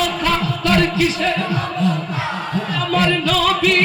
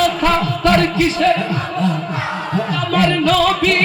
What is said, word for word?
কিসে আমার নবী